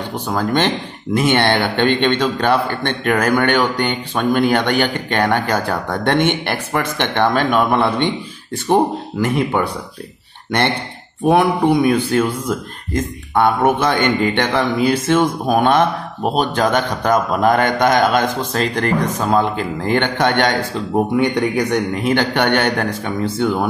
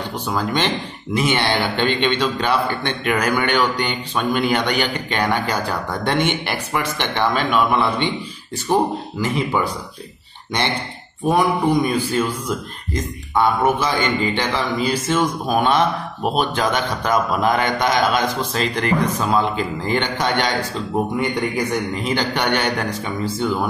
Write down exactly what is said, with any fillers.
तो समझ में नहीं आएगा। कभी कभी तो ग्राफ इतने टेढ़े मेढ़े होते हैं कि समझ में नहीं आता या फिर कहना क्या चाहता है। देन ये एक्सपर्ट्स का काम है, नॉर्मल आदमी इसको नहीं पढ़ सकते। नेक्स्ट, फोन टू मिसयूज, इस आंकड़ों का, इन डेटा का मिसयूज होना बहुत ज़्यादा खतरा बना रहता है। अगर इसको सही तरीके से संभाल के नहीं रखा जाए, इसको गोपनीय तरीके से नहीं रखा जाए, देन इसका मिसयूज होना